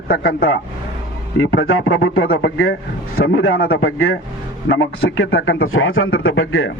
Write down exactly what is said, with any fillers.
ತಕ್ಕಂತ ಈ ಪ್ರಜಾಪ್ರಭುತ್ವದ ಬಗ್ಗೆ, ಸಂವಿಧಾನದ ಬಗ್ಗೆ, ನಮಗೆ ಸಿಕ್ಕಿರ್ತಕ್ಕಂಥ ಸ್ವಾತಂತ್ರ್ಯದ ಬಗ್ಗೆ